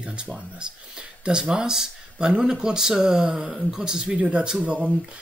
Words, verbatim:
ganz woanders. Das war's. War nur eine kurze, ein kurzes Video dazu, warum